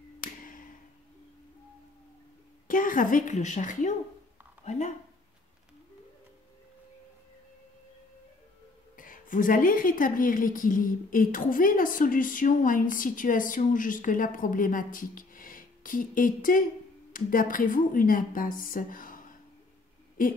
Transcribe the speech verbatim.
Car avec le chariot, voilà, vous allez rétablir l'équilibre et trouver la solution à une situation jusque-là problématique, qui était, d'après vous, une impasse. Et